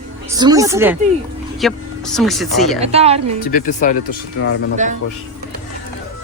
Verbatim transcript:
В смысле? Вот, я... В смысле, це я? Это Армин. Тебе писали то, что ты на Армина да. похож.